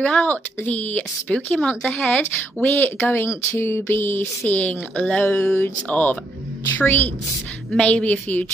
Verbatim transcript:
Throughout the spooky month ahead, we're going to be seeing loads of treats, maybe a few